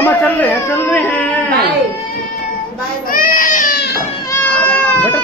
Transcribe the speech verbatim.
चल रहे हैं चल रहे हैं बाय बाय।